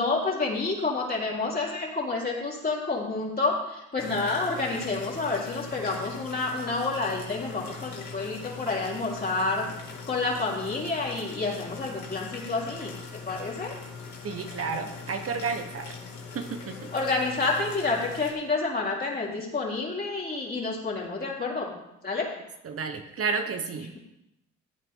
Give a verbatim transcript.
No, pues vení, como tenemos ese, como ese gusto en conjunto, pues nada, organicemos a ver si nos pegamos una, una voladita y nos vamos para algún pueblito por ahí a almorzar con la familia y, y hacemos algún plancito así, ¿te parece? Sí, claro, hay que organizar. Organízate y fíjate qué fin de semana tenés disponible y, y nos ponemos de acuerdo, ¿sale? Dale, claro que sí.